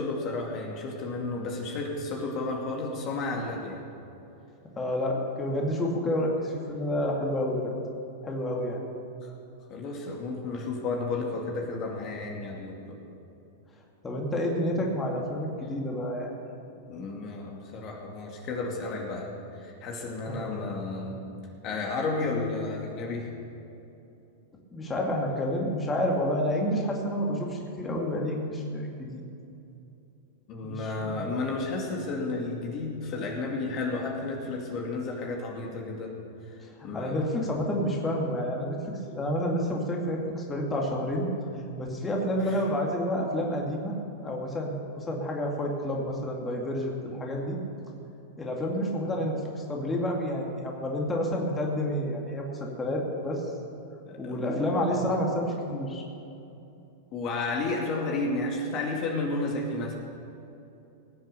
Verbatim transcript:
بصراحة يعني شفت منه بس مش فاكر قصته طبعا خالص، بس هو معايا على اللاب يعني. آه لا كان بجد شوفه كده وركز فيه، الفيلم ده حلو أوي بجد، حلو أوي يعني. خلاص ممكن نشوفه، انا بقول لك هو كده كده معايا يعني على اللاب. طب أنت إيه دنيتك مع الأفلام الجديدة بقى يعني؟ ما بصراحة ما عشان كده بسألك بقى، حاسس ان انا ما آه، عربي ولا اجنبي؟ مش عارف احنا اتكلمنا، مش عارف والله، أنا إنجلش حاسس إن أنا ما بشوفش كتير أوي بقالي إنجلش جديد. مش ما ما انا مش حاسس ان الجديد في الاجنبي حلو، حتى نتفليكس بقى بينزل حاجات عبيطة كده. انا ما نتفليكس عامه مش فاهمه يعني، انا نتفليكس انا مثلا لسه مشترك في نتفليكس بقالي بتاع شهرين، بس في افلام اللي انا ببقى عايز اجيبها افلام قديمه، او مثلا مثلا حاجه فايت كلاب مثلا، دايفرجنت، الحاجات دي، الافلام دي مش موجوده على نتفليكس. طب ليه بقى يعني؟ امال انت مثلا بتقدم ايه يعني؟ هي مسلسلات بس، والافلام عليه الصراحه بحسها مش كتير. وعليه افلام غريب يعني، شفت عليه فيلم المنى زكي مثلا.